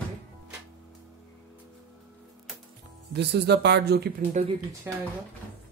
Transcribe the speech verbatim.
This is the part जो कि printer के पीछे आएगा।